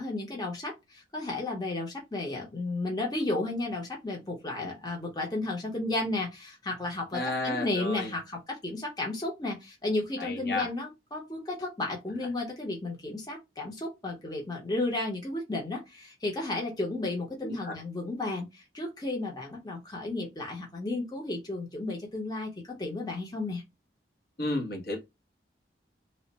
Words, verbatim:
Thêm những cái đầu sách, có thể là về đầu sách về, à, mình nói ví dụ thôi nha, đầu sách về vực lại, à, vực lại tinh thần sau kinh doanh nè, hoặc là học về cách chánh À, niệm nè, rồi, hoặc học cách kiểm soát cảm xúc nè. Tại nhiều khi trong hay kinh nha. doanh nó có vướng cái thất bại cũng liên quan tới cái việc mình kiểm soát cảm xúc và cái việc mà đưa ra những cái quyết định á, thì có thể là chuẩn bị một cái tinh Đúng thần thật, bạn vững vàng trước khi mà bạn bắt đầu khởi nghiệp lại hoặc là nghiên cứu thị trường chuẩn bị cho tương lai thì có tiện với bạn hay không nè? ừm, mình thấy